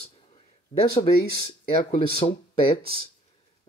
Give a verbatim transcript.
Dessa vez é a coleção Pets,